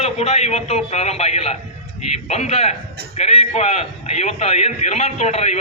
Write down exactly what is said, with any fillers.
ಕೂಡ ಇವತ್ತು ಪ್ರಾರಂಭ ಆಗಿಲ್ಲ. ಈ ಬಂದ ಕರೆ ಇವತ್ತು ಏನ್ ತೀರ್ಮಾನ ತೊಗೊಂಡ್ರ